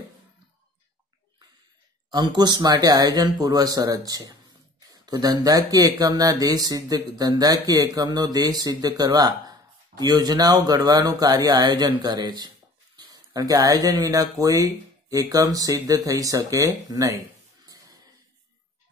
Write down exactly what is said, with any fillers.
અંકુશ માટે આયોજન પૂર્વ શરત છે. તો ધંધાકીય એકમના ધ્યેય સિદ્ધ ધંધાકીય એકમનો ધ્યેય સિદ્ધ કરવા યોજનાઓ ઘડવાનું કાર્ય આયોજન કરે છે. કારણ કે આયોજન વિના કોઈ એકમ સિદ્ધ થઈ શકે નહીં.